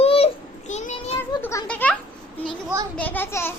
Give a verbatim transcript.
কিনে নিয়ে আসবো দোকান থেকে নাকি বস ডেকেছে?